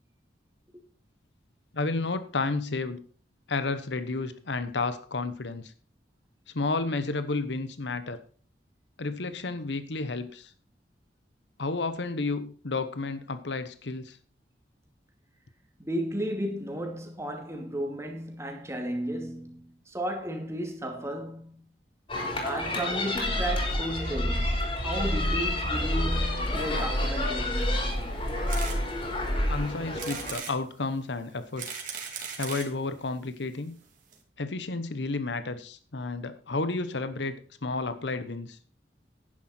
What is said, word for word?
I will note time saved, errors reduced, and task confidence. Small measurable wins matter. Reflection weekly helps. How often do you document applied skills? Weekly with notes on improvements and challenges, short entries shuffle, and community track shows steady. How detailed will you your documentation? Concise with the outcomes and efforts. Avoid overcomplicating. Efficiency really matters. And how do you celebrate small applied wins?